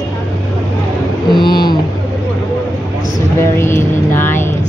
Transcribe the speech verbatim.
Mm. This is very nice.